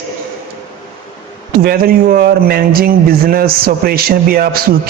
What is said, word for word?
whether you are managing business operation भी आप